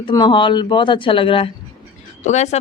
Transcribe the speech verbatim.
तो माहौल बहुत अच्छा लग रहा है। तो गाइस